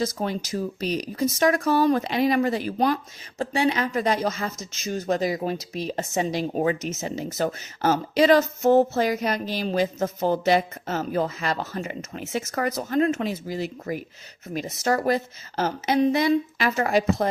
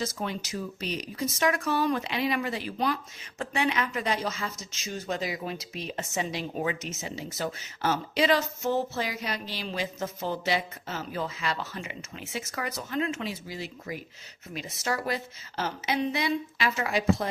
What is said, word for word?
just going to be, you can start a column with any number that you want, but then after that you'll have to choose whether you're going to be ascending or descending. So um, in a full player count game with the full deck, um, you'll have one hundred twenty-six cards. So one hundred twenty is really great for me to start with. Um, and then after I play